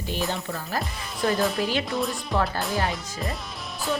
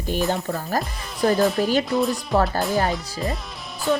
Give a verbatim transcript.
தான் போகிறாங்க. ஸோ இது ஒரு பெரிய டூரிஸ்ட் ஸ்பாட்டாகவே ஆயிடுச்சு. ஸோ